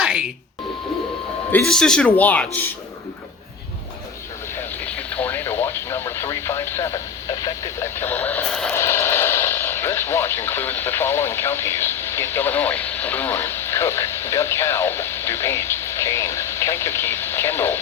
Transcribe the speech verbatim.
Why? They just issued a watch. Service has issued Tornado Watch number three five seven, effective until eleven. This watch includes the following counties in Illinois: Boone, Cook, DeKalb, DuPage, Kane, Kankakee, Kendall,